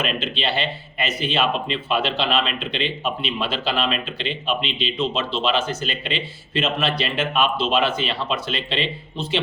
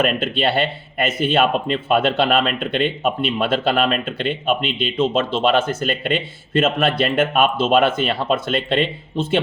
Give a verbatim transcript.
Enter किया है, ऐसे ही आप अपने फादर का नाम एंटर करें, अपनी मदर का नाम एंटर करें, अपनी डेट ऑफ बर्थ दोबारा से सिलेक्ट करें, फिर अपना जेंडर आप दोबारा से यहाँ पर सिलेक्ट करें। उसके